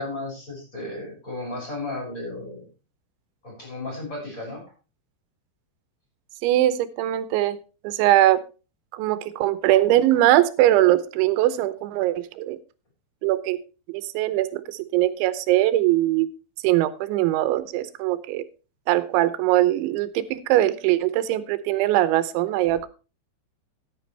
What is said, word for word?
más, este, como más amable o, o como más empática, ¿no? Sí, exactamente. O sea, como que comprenden más, pero los gringos son como el que lo que dicen es lo que se tiene que hacer y si no, pues ni modo. O sea, es como que tal cual, como el, el típico del cliente siempre tiene la razón, allá